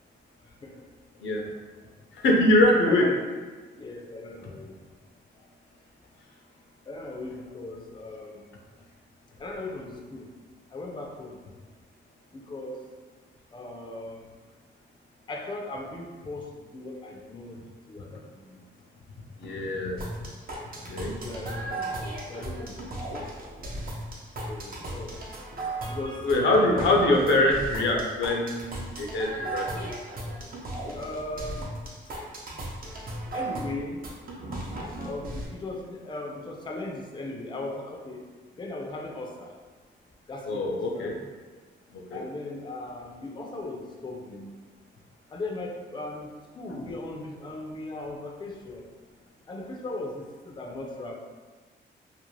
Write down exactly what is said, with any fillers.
Yeah. You ran away. Yes, I ran away. I ran away because um, I ran away from the school. I went back home because uh, I felt I'm being forced to do what I don't want to do at that moment. Yeah. Okay. So I ran away. So I didn't want to do so Wait, how do how do your parents react when they heard you ran away? because um, anyway, um, it was um, it was challenges anyway. I was okay. Then I was having ulcer. That's what it Oh, was. okay. Okay. And then uh, the ulcer was disturbing. And then my um, school, we are on the, um, we are on vacation, and the principal was insisting that I'm not travel.